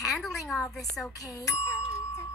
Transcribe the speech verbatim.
handling all this okay?